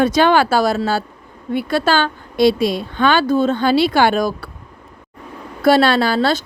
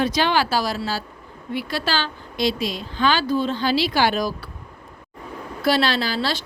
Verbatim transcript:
घरच्या वातावरणात विकता येते. हा धूर हानिकारक कणांना नष्ट